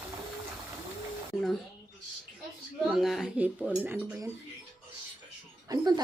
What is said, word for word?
Ano? Mga hipon. Ano ba yan? Ano ba